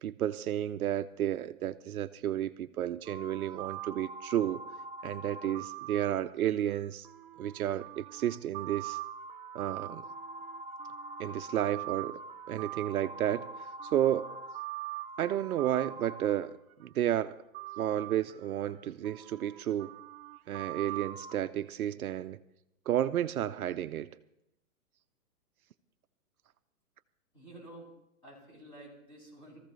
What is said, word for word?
people saying that they, that is a theory people genuinely want to be true, and that is there are aliens which are exist in this um, in this life or anything like that. So I don't know why, but uh, they are always want this to be true. Uh, aliens that exist and governments are hiding it. You know, I feel like this one